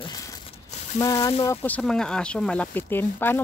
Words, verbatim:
Maano ako sa mga aso, malapitin. Paano